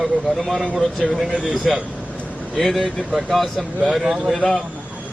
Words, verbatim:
ఒక అనుమానం కూడా వచ్చే విధంగా చేశారు. ఏదైతే ప్రకాశం బ్యారేజ్ మీద